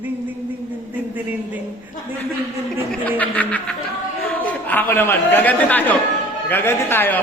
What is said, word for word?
Ding, ding, ding, ding, ding, ding, ding, ding, ding, ding, ding, ding, ding, ding. Ako naman, gaganti tayo. Gaganti tayo.